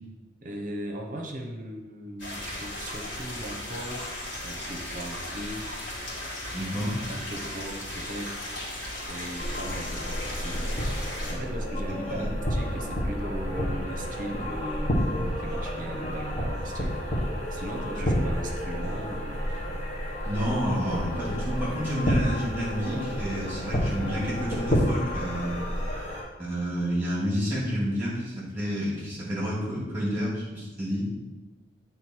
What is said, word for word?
Et en vrai, j'aime j'aime surtout l'approche, la sécurité, Mhm. la question peut-être. Et ouais, en fait, parce que j'avais lu dans un article, c'est plutôt le style que, qui marche bien avec mon style. Sinon, toi, tu joues un instrument. Non, alors, euh, pas du tout. Par contre, j'aime bien, la- j'aime bien la musique et c'est vrai que j'aime bien quelques trucs de folk. euh, euh, Il y a un musicien que j'aime bien qui s'appelait, qui s'appelle Roy Co- Coider, je sais pas si ça te dit.